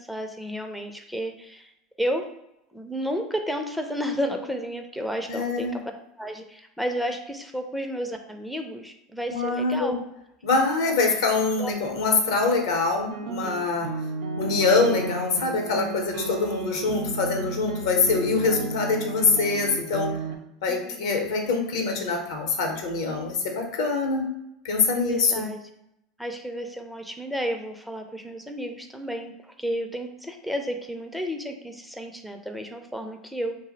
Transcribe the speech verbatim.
Pensar assim, realmente, porque eu nunca tento fazer nada na cozinha, porque eu acho que eu não tenho É. capacidade, mas eu acho que se for com os meus amigos, vai ser legal. Claro. Vai, vai ficar um nego um astral legal, uma união legal, sabe aquela coisa de todo mundo junto, fazendo junto, vai ser e o resultado é de vocês, então vai ter vai ter um clima de Natal, sabe, de união, vai ser bacana. Pensa nisso. Verdade. Acho que vai ser uma ótima ideia, eu vou falar com os meus amigos também, porque eu tenho certeza que muita gente aqui se sente, né, da mesma forma que eu.